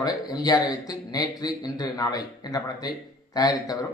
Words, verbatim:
எம்ஜிஆரை வைத்து நேற்று இன்று நாளை என்ற படத்தை தயாரித்தவரும்